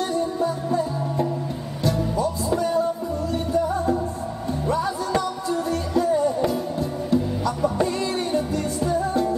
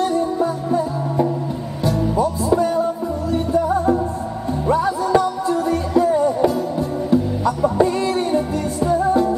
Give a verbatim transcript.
Rising up to the air, I feel in a distance.